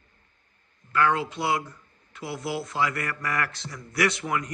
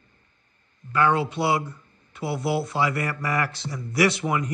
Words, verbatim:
barrel plug, twelve volt, five amp max, and this one here